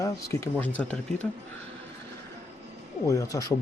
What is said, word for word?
Скільки можна це терпіти? Ой, а це що?